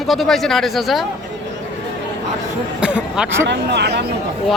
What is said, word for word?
কত পাইছেন হাটে চাচা? আটশো আটান্ন